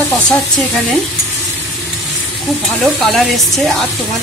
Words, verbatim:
কষাচ্ছে এখানে, খুব ভালো কালার এসছে। আর তোমাদের